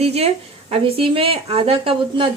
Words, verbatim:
दीजिए। अब इसी में आधा कप उतना